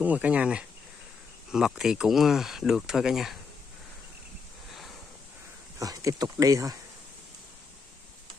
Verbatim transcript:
Đúng rồi cả nhà nè. Mật thì cũng được thôi cả nhà. Rồi tiếp tục đi thôi.